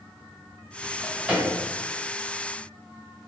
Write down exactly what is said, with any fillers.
(no speech)